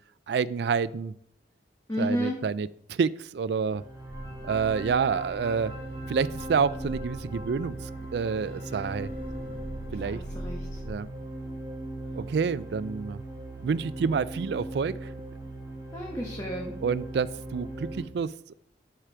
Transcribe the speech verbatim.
Eigenheiten, seine Mhm. seine Ticks oder, äh, ja, äh, vielleicht ist da auch so 'ne gewisse Gewöhnungs äh, Sache. Vielleicht, Hast du recht. ja. Okay, dann wünsche ich dir mal viel Erfolg Dankeschön. und dass du glücklich wirst